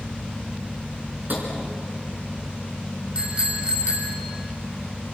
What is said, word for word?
(no speech)